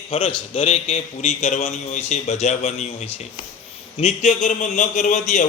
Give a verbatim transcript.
ફરજ દરેકે પૂરી કરવાની હોય છે, બજાવવાની હોય છે. નિત્યકર્મ ન કરવાથી